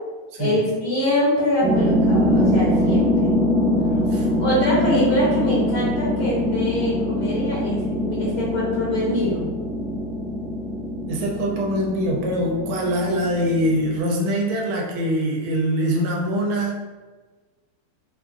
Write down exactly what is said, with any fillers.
Él Sí. siempre la colocaba, o sea, siempre. Otra película que me encanta, que es de comedia, es Este cuerpo no es mío. Este cuerpo no es mío, pero ¿cuál? La, la de Ross Snyder, la que él es una mona.